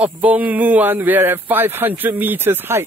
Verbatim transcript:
of Bong Muan. We're at five hundred meters height.